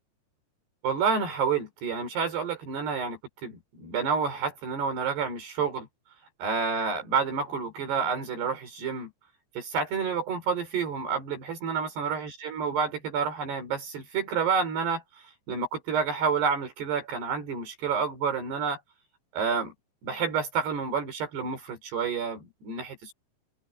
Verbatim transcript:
والله أنا حاولت، يعني مش عايز أقول لك إن أنا يعني كنت بانوّه حتى إن أنا وأنا راجع من الشغل آآ بعد ما آكل وكده أنزل أروح الgym في الساعتين اللي باكون فاضي فيهم قبل، بحيث إن أنا مثلًا أروح الgym وبعد كده أروح أنام. بس الفكرة بقى إن أنا لمّا كنت باجي أحاول أعمل كده كان عندي مشكلة أكبر، إن أنا آآ باحب أستخدم الموبايل بشكل مُفرط شوية من ناحية الس